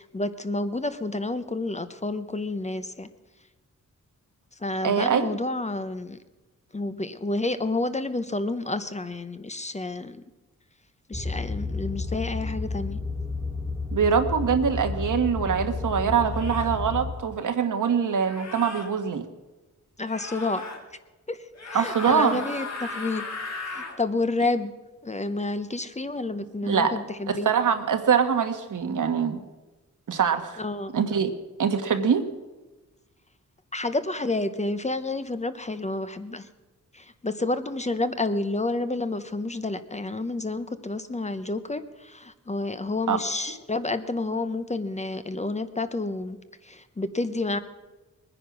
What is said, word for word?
بقت موجودة في متناول كل الأطفال وكل الناس يعني. فبقى آه، أي. الموضوع وب- وهي وهو ده اللي بيوصل لهم أسرع يعني، مش مش مش زي أي حاجة تانية. بيربوا بجد الأجيال والعيال الصغيرة على كل حاجة غلط، وفي الآخر نقول المجتمع بيبوظ ليه؟ على الصداع. على على الصداع. أغاني التخبيط. طب والراب، ما لكيش فيه ولا بت- ممكن لا، تحبيه؟ الصراحة الصراحة ماليش فيه يعني. مش عارف. اه، انتي انتي بتحبيه؟ حاجات وحاجات يعني، في أغاني في الراب حلوة بحبها، بس برضو مش الراب قوي، اللي هو الراب اللي ما بفهموش ده لأ يعني. أنا من زمان كنت بسمع الجوكر. هو هو اه. مش راب قد ما هو ممكن الأغنية بتاعته بتدي معنى